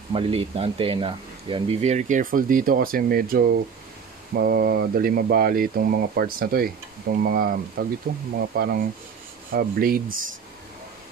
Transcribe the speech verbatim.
maliliit na antena. Yan, be very careful dito kasi medyo madali mabali itong mga parts na to eh. Itong mga, tawag dito, mga parang uh, blades.